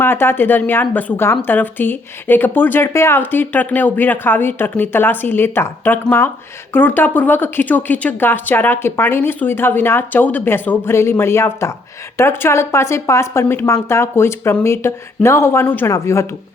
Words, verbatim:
હતા તે દરમિયાન બસુગામ તરફથી એક પૂરઝડપે આવતી ટ્રકને ઊભી રખાવી ટ્રકની તલાશી લેતા ટ્રકમાં ક્રૂરતાપૂર્વક ખીચોખીચ ઘાસચારા કે પાણીની સુવિધા વિના ચૌદ ભેંસો ભરેલી મળી આવતા ટ્રક ચાલક પાસે પાસ પરમિટ માંગતા કોઈ જ પરમિટ ન હોવાનું જણાવ્યું હતું।